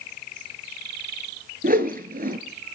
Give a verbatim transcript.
(no speech)